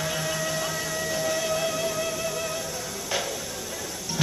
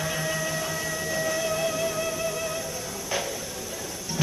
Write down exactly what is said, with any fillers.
(no speech)